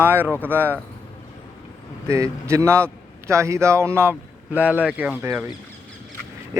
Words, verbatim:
ਆ ਰੁਕਦਾ ਤੇ ਜਿੰਨਾ ਚਾਹੀਦਾ ਉਹਨਾਂ ਲੈ ਲੈ ਕੇ ਆਉਂਦੇ ਆ ਬਈ।